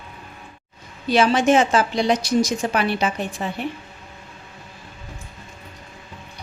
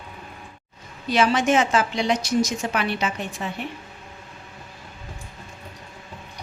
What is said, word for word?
यामध्ये आता आपल्याला चिंचेचं पाणी टाकायचं आहे.